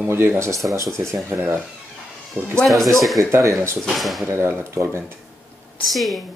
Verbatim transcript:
¿Cómo llegas hasta la Asociación General? Porque bueno, estás de yo... secretaria en la Asociación General actualmente. Sí.